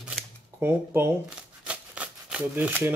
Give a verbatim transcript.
com o pão que eu deixei